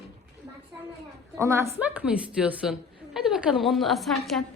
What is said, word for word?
Onu asmak mı istiyorsun? Hadi bakalım onu asarken